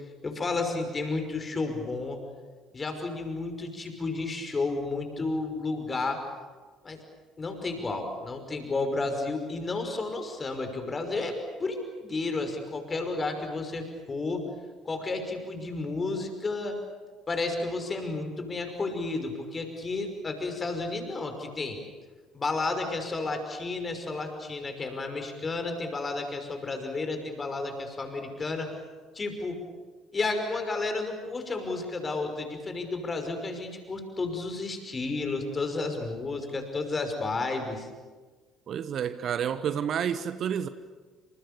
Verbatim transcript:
Eu falo assim, tem muito show bom, já fui de muito tipo de show, muito lugar, mas não tem igual, não tem igual o Brasil, e não só no samba, que o Brasil é por inteiro, assim, qualquer lugar que você for, qualquer tipo de música, parece que você é muito bem acolhido, porque aqui, aqui nos Estados Unidos não, aqui tem balada que é só latina, é só latina que é mais mexicana, tem balada que é só brasileira, tem balada que é só americana, tipo, e uma galera não curte a música da outra, diferente do Brasil que a gente curte todos os estilos, todas as músicas, todas as vibes. Pois é, cara, é uma coisa mais setorizada.